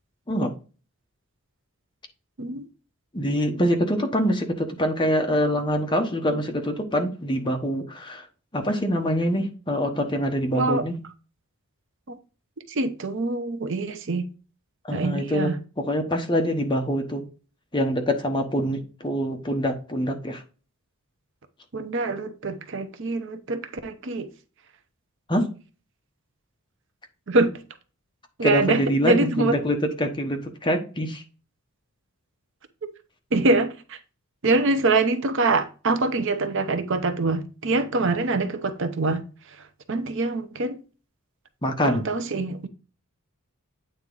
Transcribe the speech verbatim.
Enggak. Di masih ketutupan masih ketutupan kayak, eee, lengan kaos juga masih ketutupan di bahu, apa sih namanya ini, eee, otot yang ada di bahu Oh. ini. Oh, di situ, iya sih. Nah Heeh, ini itu ya. pokoknya pas lah dia di bahu itu, yang dekat sama pun pu pundak pundak ya. Pundak, lutut, kaki, lutut, kaki. Hah? Nggak Kenapa ada, jadi jadi lagi semua pundak, lutut, kaki, lutut, kaki? iya. Jadi selain itu Kak, apa kegiatan Kakak di Kota Tua? Tia kemarin ada ke Kota Tua. Cuman Tia mungkin kurang Makan. tahu sih.